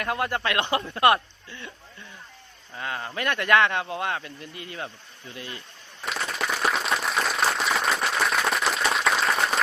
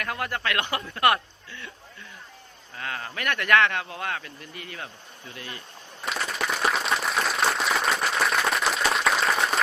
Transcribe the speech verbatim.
ครับว่าจะไปรอดรอดอ่าไม่น่าจะยากครับเพราะว่าเป็นพื้นที่ที่แบบอยู่ใน